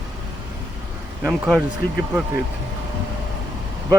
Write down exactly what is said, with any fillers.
Нам кажуть, скільки платити.